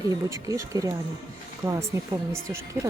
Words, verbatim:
І бочки шкіряні. Класні, повністю шкіра.